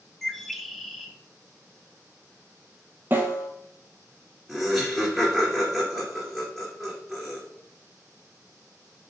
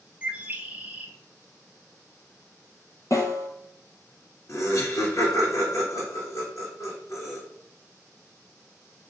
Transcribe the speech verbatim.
(no speech)